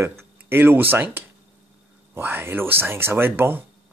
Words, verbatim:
Halo cinq. Ouais, Halo cinq, ça va être bon.